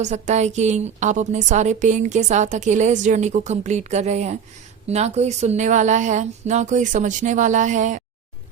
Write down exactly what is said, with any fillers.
हो सकता है कि आप अपने सारे पेन के साथ अकेले इस जर्नी को कंप्लीट कर रहे हैं, ना कोई सुनने वाला है, ना कोई समझने वाला है।